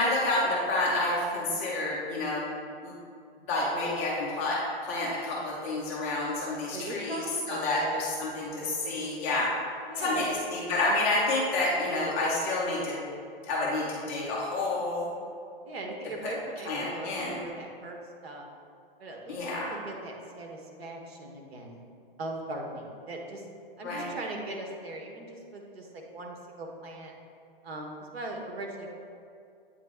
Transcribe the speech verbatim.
I look out in the front, I've considered, you know, l like, maybe I can plant plant a couple of things around some of these There you trees go. so that there's something to see, yeah, something to Yeah. see, but, I mean, I think that, you know, I still need to I would need to dig a hole Yeah, and if to you're put moving it, you plant wanna in. remove that burnt stuff, but at least you Yeah. can get that satisfaction again of gardening. That just I'm just Right. trying to get us there, even just with just, like, one single plant, um, 'cause when I originally